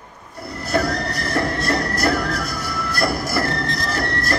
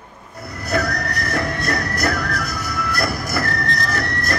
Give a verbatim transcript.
(no speech)